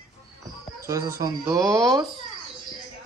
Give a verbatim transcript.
So, esos son dos.